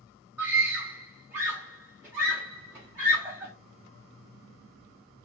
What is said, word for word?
(no speech)